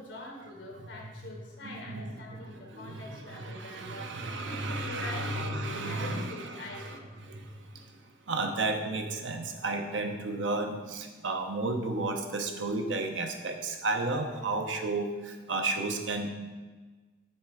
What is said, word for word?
drawn to the factual side, understanding the context rather Uh, that makes sense. I tend to learn uh, more towards the storytelling aspects. I love how show uh, shows can